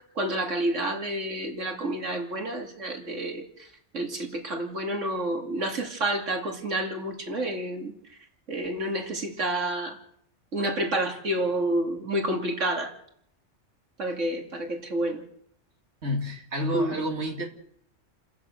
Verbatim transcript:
cuando la calidad de, de la comida es buena, o sea, de, el, si el pescado es bueno, no, no hace falta cocinarlo mucho, ¿no? Eh, eh, no necesita una preparación muy complicada para que, para que esté bueno. Mm, algo, mm. algo muy interesante